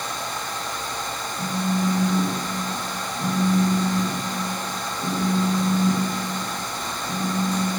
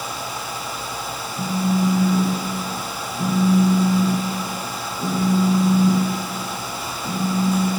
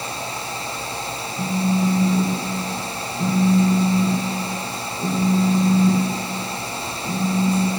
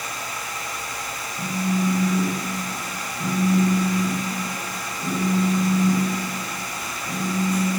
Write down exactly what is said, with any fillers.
(no speech)